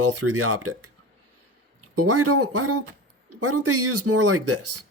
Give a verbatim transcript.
all through the optic. But why don't why don't why don't they use more like this?